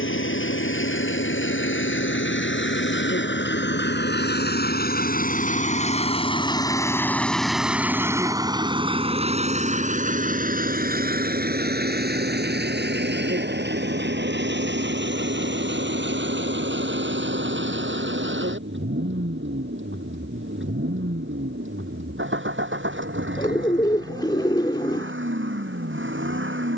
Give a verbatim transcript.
(no speech)